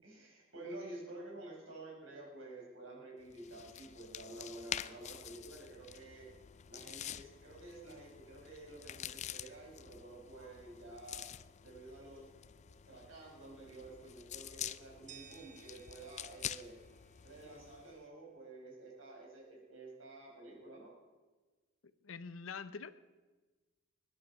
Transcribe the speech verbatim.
Pues no, y espero que con esta nueva entrega pues puedan reivindicarse y pues dar una buena, una buena película que creo que la gente, creo que es la gente, creo que es lo que la gente espera y sobre todo pues ya debido a los fracasos anteriores pues yo creo que es un boom que pueda eh, relanzar de nuevo pues esta, esta, esta película, ¿no? En la anterior